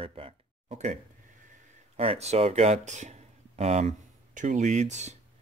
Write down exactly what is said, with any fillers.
Right back. Okay. All right, so I've got um, two leads